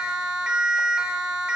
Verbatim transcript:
(no speech)